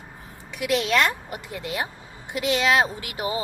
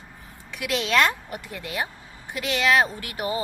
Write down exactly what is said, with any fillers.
그래야 어떻게 돼요? 그래야 우리도